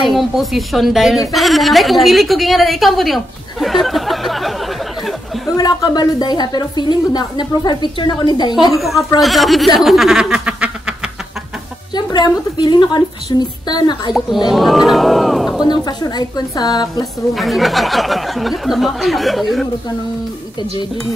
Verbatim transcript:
imong position dahil dahil kung gilig ko gingan na ikaw po diyo. Wala ko kabalo day ha, pero feeling ko na, na profile picture na ko ni Day. Ngayon ko ka-project down. Siyempre, amo to feeling na ko ni fashionista, nakaayo ko Day. Ako ng fashion icon sa classroom. Ano na? Dama ko na ko Day. Muro ka ng ika-J D.